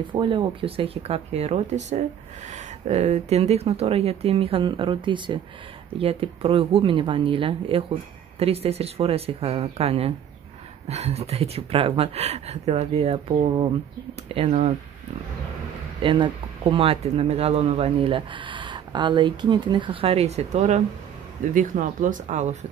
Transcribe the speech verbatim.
Φόλαιο, όποιος έχει κάποια ερώτηση, ε, την δείχνω τώρα γιατί με είχαν ρωτήσει για την προηγούμενη βανίλια. Έχω τρεις-τέσσερις φορές είχα κάνει τέτοιο πράγμα, δηλαδή από ένα, ένα κομμάτι να μεγαλώνω βανίλια, αλλά εκείνη την είχα χαρίσει. Τώρα δείχνω απλώς άλλο.